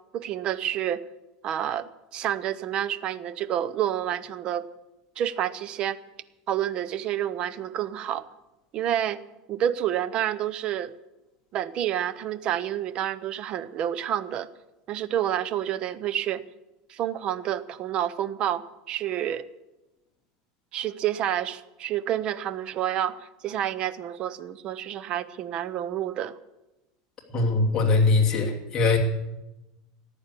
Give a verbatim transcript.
不停的去呃想着怎么样去把你的这个论文完成的，就是把这些讨论的这些任务完成的更好。因为你的组员当然都是本地人啊，他们讲英语当然都是很流畅的，但是对我来说，我就得会去疯狂的头脑风暴，去去接下来去跟着他们说要接下来应该怎么做怎么做，就是还挺难融入的。嗯，我能理解，因为